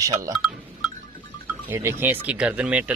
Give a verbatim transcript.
माशाल्लाह। ये देखें इसकी गर्दन में